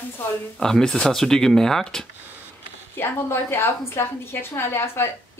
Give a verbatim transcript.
sollen. Ach Mist, das hast du dir gemerkt? Die anderen Leute auch, und es lachen dich jetzt schon alle aus, weil